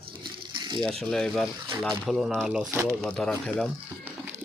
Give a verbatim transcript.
আসলে এবার লাভ হলো না লস হলো বা ধরা খেলাম।